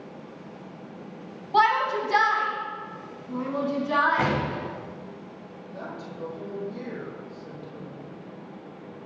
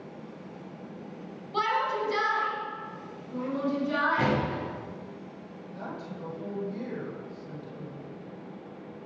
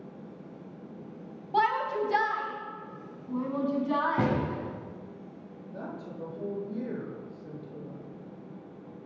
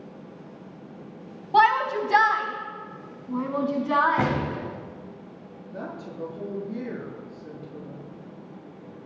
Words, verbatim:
Why won't you die? Why won't you die? That took a whole year, said Twinkle.